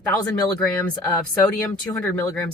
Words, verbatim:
one thousand milligrams of sodium, two hundred milligrams